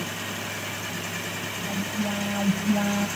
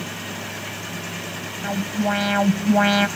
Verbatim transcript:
Wow, wow.